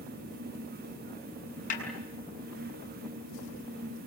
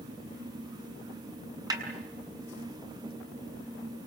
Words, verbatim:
(no speech)